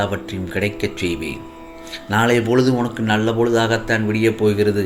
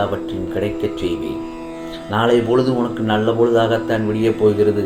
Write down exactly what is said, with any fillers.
எல்லாவற்றையும் கிடைக்கச் செய்வேன். நாளை பொழுது உனக்கு நல்ல பொழுதாகத்தான் விடியப் போகிறது.